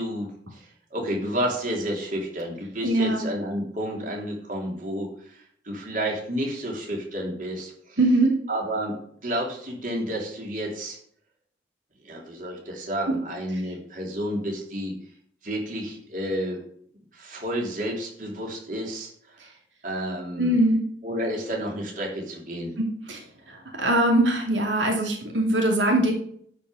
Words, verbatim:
Du okay, du warst sehr, sehr schüchtern. Du bist jetzt Ja. an einem Punkt angekommen, wo du vielleicht nicht so schüchtern bist. Mhm. Aber glaubst du denn, dass du jetzt ja, wie soll ich das sagen, eine Person bist, die wirklich, äh, voll selbstbewusst ist? Ähm, Mhm. oder ist da noch 'ne Strecke zu gehen? Hm. Ähm, ja, also, ich würde sagen,